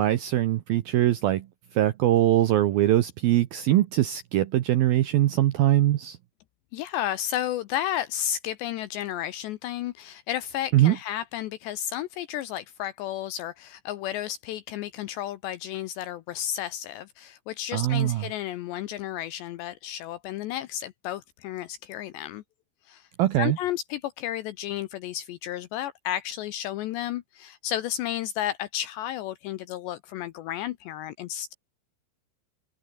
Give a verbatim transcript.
Why certain features like Freckles or Widow's Peak seem to skip a generation sometimes? Yeah, so that skipping a generation thing, it effect can Hmm. happen because some features like freckles or a widow's peak can be controlled by genes that are recessive, which just means Ah, hidden in one generation but show up in the next if both parents carry them. okay. Sometimes people carry the gene for these features without actually showing them, so this means that a child can get the look from a grandparent instead.